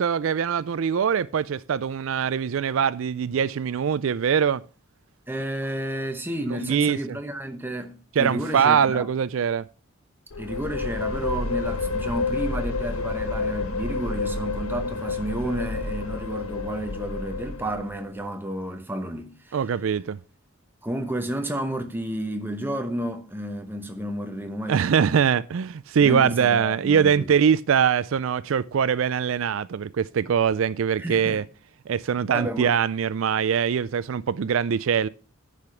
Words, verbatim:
che abbiano dato un rigore e poi c'è stata una revisione V A R di, di dieci minuti, è vero? Eh, sì, nel senso che praticamente c'era un fallo, cosa c'era? Il rigore c'era, però nella, diciamo, prima di arrivare all'area di rigore c'è stato un contatto fra Simeone e non ricordo quale giocatore del Parma e hanno chiamato il fallo lì. Ho capito. Comunque, se non siamo morti quel giorno, eh, penso che non moriremo mai. Sì, non guarda, io da interista sono, c'ho il cuore ben allenato per queste cose, anche perché eh, sono tanti Vabbè, anni ormai, eh. Io sono un po' più grandicello.